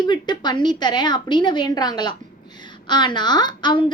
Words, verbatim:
விட்டு பண்ணி தரேன் அப்படின்னு வேண்டுறாங்களாம். ஆனால் அவங்க